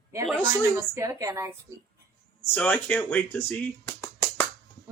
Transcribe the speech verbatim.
Ya, honestly, te cuando me can actually. So I can't wait to see